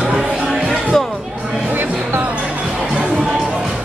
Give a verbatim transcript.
예뻐.